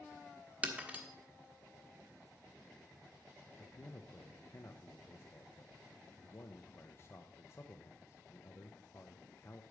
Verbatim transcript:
The piano player cannot be a bass player. One requires soft and supple hands, the other hard, powerful